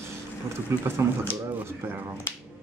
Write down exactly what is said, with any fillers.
Por tu culpa estamos atorados, perro.